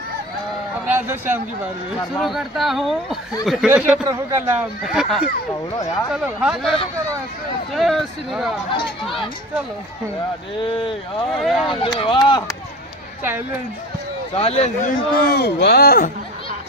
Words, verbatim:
अब राधे श्याम की बारी है। शुरू करता हूँ प्रभु का नाम। चलो हाँ करो जय श्री राम। चलो वाह चैलेंज चैलेंज वाह